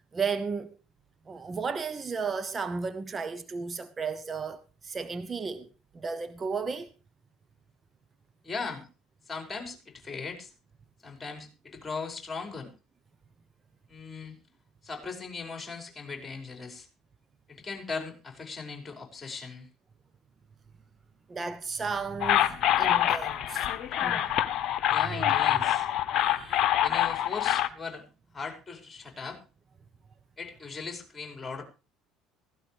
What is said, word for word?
When what is uh, someone tries to suppress the second feeling? Does it go away? Yeah, sometimes it fades, sometimes it grows stronger. Mm, suppressing emotions can be dangerous. It can turn affection into obsession. That sounds intense. Yeah, it is. When you force your heart to shut up, it usually screams louder.